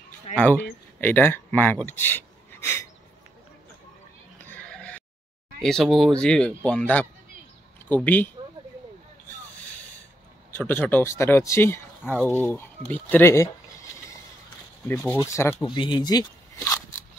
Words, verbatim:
आउ एटा माँ करछि ये सब होजी बंधा कोबी छोट छोट अवस्था अच्छी आउ भितरे भी बहुत सारा कोबी ही